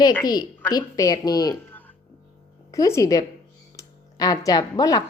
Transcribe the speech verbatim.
เลขที่ติดแปดนี่คือสิแบบอาจจะบ่หลัก